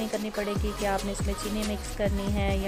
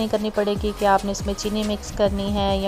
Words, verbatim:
नहीं करनी पड़ेगी कि आपने इसमें चीनी मिक्स करनी है या